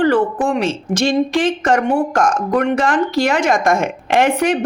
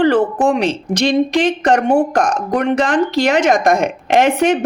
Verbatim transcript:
लोकों में जिनके कर्मों का गुणगान किया जाता है, ऐसे